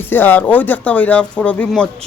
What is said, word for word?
আর ওই দেখতে পাইরা পুরবি মসজিদ।